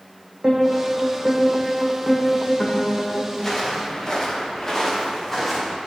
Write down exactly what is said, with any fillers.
(no speech)